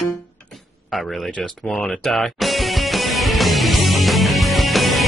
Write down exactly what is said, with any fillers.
I really just wanna die.